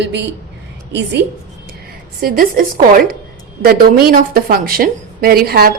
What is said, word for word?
will be easy. So this is called the domain of the function, where you have